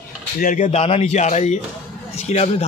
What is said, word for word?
ये लड़का दाना नीचे आ रहा है, ये इसके लिए आपने